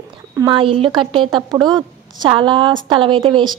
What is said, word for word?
మా ఇల్లు కట్టేటప్పుడు చాలా స్థలం అయితే వేస్ట్